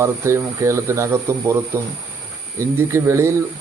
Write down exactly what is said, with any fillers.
വാർത്തയും കേരളത്തിനകത്തും പുറത്തും ഇന്ത്യക്ക് വെളിയിൽ